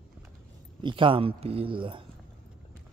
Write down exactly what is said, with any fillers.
i campi, il